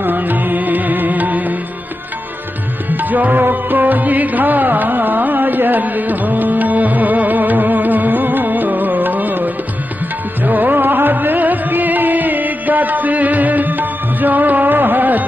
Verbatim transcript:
जो कोई घायल हो, जो हर की गत जो हर